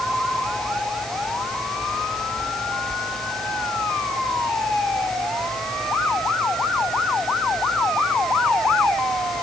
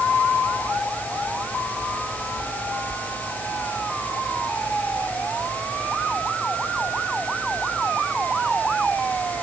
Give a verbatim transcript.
(no speech)